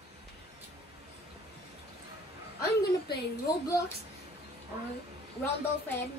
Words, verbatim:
I'm gonna play Roblox on Rumble Fan